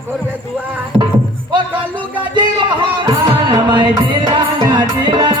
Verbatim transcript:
করবে দুয়া ও কালু গাজি রহমান আমার জিলানা জিলানা